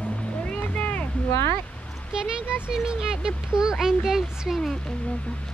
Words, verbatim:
The river. What? Can I go swimming at the pool and then swim at the river?